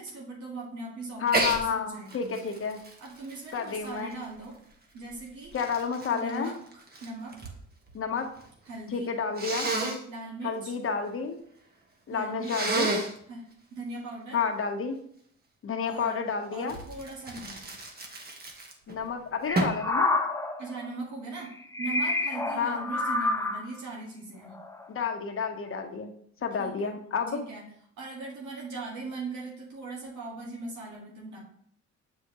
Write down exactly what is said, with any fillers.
इसके ऊपर तो वो अपने आप ही सॉफ्ट हाँ हाँ हाँ ठीक है ठीक है। अब तुम इसमें मसाले डाल दो, जैसे कि क्या डालो मसाले में? नमक नमक ठीक है डाल दिया, हल्दी डाल दी, लाल मिर्च डाल दो, धनिया पाउडर हाँ डाल दी, धनिया पाउडर डाल दिया, थोड़ा सा नमक अभी तो डाला नमक। अच्छा नमक हो गया ना, नमक हल्दी लाल मिर्च धनिया पाउडर ये सारी चीजें डाल दिए डाल दिए डाल दिए सब डाल दिया। अब ठीक है, और अगर तुम्हारा ज्यादा मन करे तो थोड़ा सा पाव भाजी मसाला भी तुम डाल